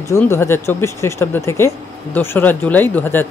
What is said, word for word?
June দু হাজার চব্বিশ খ্রিস্টাব্দ থেকে দোসরা জুলাই দু হাজার